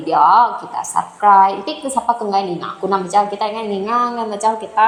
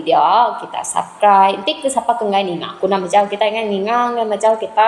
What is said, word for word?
dia kita subscribe nanti ke siapa ke ngai ni ngaku nama jauh kita ngai ni ngang nama jauh kita